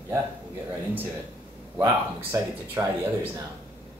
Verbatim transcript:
Yeah, we'll get right into it. Wow, I'm excited to try the others now.